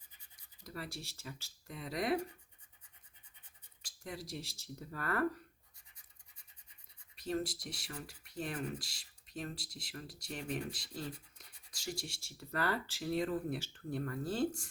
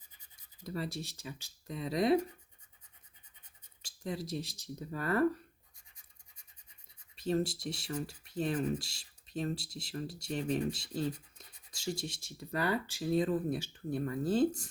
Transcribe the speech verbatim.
dwadzieścia cztery, czterdzieści dwa, pięćdziesiąt pięć, pięćdziesiąt dziewięć i trzydzieści dwa, czyli również tu nie ma nic.